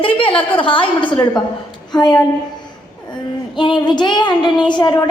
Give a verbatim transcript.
திருப்பி எல்லாருக்கும் ஒரு ஹாய் மட்டும் சொல்லிடுப்பா. Hi all. எனக்கு விஜய் ஆண்டனி சாரோட